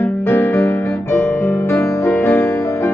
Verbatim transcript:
(no speech)